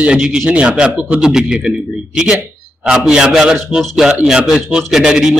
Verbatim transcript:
Education यहाँ पे आपको खुद डिक्लेयर करनी पड़ेगी। ठीक है, आप यहाँ पे अगर स्पोर्ट्स का यहाँ पे स्पोर्ट्स कैटेगरी में